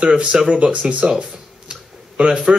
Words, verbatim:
author of several books himself. When I first